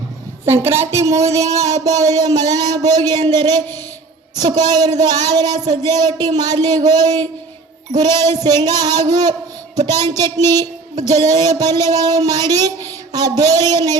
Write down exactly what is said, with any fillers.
ಸಂಕ್ರಾಂತಿ ಮೂರು ದಿನಗಳ ಹಬ್ಬ ಮೊದಲನೇ ಭೋಗಿ ಎಂದರೆ ಸುಖವಾಗಿರುವುದು. ಆ ದಿನ ಸಜ್ಜೆ ರೊಟ್ಟಿ, ಮಾದಲಿ, ಗೋಳಿ, ಗುರೆ, ಶೇಂಗಾ ಹಾಗೂ ಪುಟಾಣಿ ಚಟ್ನಿ, ಜೊತೆಗೆ ಪಲ್ಯಗಳು ಮಾಡಿ ಆ ದೇವರಿಗೆ